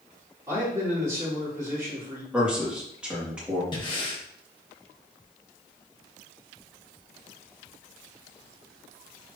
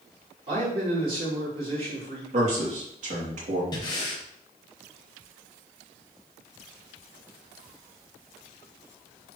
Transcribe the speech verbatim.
I have been in a similar position for years. Verses, turn twelve.